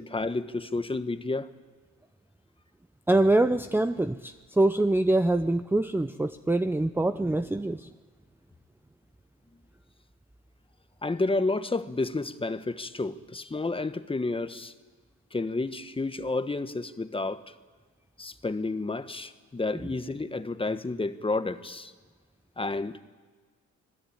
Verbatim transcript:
entirely through social media. And awareness campaigns. Social media has been crucial for spreading important messages. And there are lots of business benefits too. The small entrepreneurs can reach huge audiences without spending much. They are easily advertising their products, and